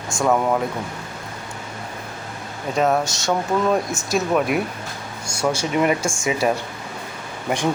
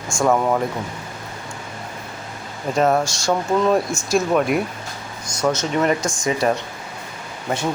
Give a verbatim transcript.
আসসালামু আলাইকুম। এটা সম্পূর্ণ স্টিল বডি ছয়শো ডিমের একটা সেটার মেশিন